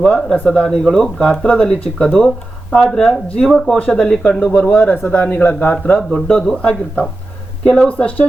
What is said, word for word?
ರಸದಾನಿಗಳು ಗಾತ್ರದಲ್ಲಿ ಚಿಕ್ಕದು, ಆದ್ರೆ ಜೀವಕೋಶದಲ್ಲಿ ಕಂಡುಬರುವ ರಸದಾನಿಗಳ ಗಾತ್ರ ದೊಡ್ಡದು ಆಗಿರ್ತಾವ. ಕೆಲವು ಸಸ್ಯ